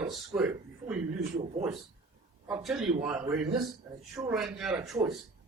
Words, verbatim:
Squirt before you lose your voice. I'll tell you why I'm wearing this, and it sure ain't out of choice.